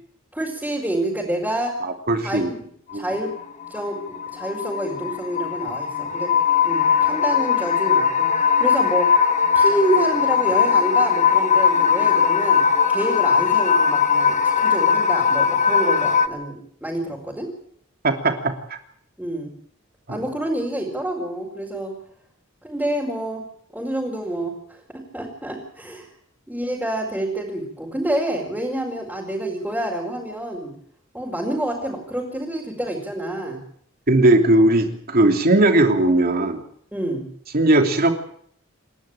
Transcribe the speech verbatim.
perceiving 그러니까 내가 아, perceiving. 자율적 자율성과 유동성이라고 나와 있어. 근데 음, 판단은 저지 맞고. 그래서 뭐 피인 사람들하고 여행 안 가 뭐 그런데 왜 그러면 계획을 안 세우고 막 그냥 즉흥적으로 한다 뭐, 뭐 그런 걸로 나는 많이 들었거든. 음. 아 뭐 그런 얘기가 있더라고. 그래서 근데 뭐 어느 정도 뭐 이해가 될 때도 있고. 근데 왜냐면 아 내가 이거야라고 하면 어 맞는 것 같아 막 그렇게 생각이 들 때가 있잖아. 근데 그 우리 그 심리학에서 보면 음. 심리학 실험